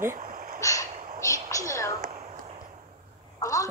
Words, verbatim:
You too.